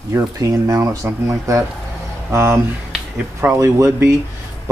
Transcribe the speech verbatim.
European mount or something like that. Um, it probably would be.